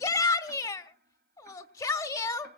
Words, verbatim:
Get out here! We'll kill you!